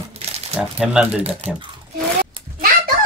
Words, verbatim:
자, 뱀 만들자, 뱀.